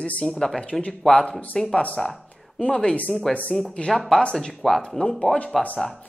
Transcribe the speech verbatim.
cinco dá pertinho de quatro sem passar. uma vezes cinco é cinco, que já passa de quatro, não pode passar.